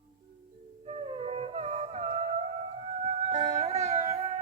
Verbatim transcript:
(no speech)